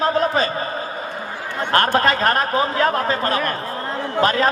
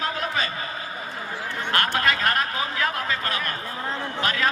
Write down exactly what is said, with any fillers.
बोला पे आर बकाय घाड़ा कम गया वापे पड़ा